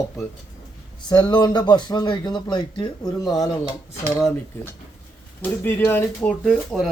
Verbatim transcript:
Cup, സെല്ലോൻ്റെ ഭക്ഷണം കഴിക്കുന്ന plate ഒരു നാലെണ്ണം സെറാമിക്, ഒരു ബിരിയാണി പോട്ട് ഒരെണ്ണം.